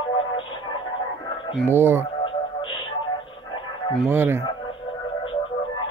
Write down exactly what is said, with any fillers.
more money